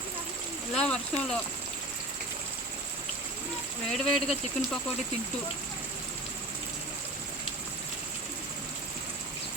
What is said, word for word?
ఇలా వర్షంలో వేడివేడిగా చికెన్ పకోడీ తింటూ